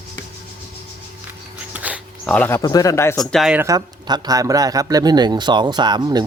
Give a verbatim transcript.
เอาละครับเพื่อนๆท่านใดสนใจนะครับทักทายมาได้ครับเล่มที่หนึ่ง สอง สาม หนึ่ง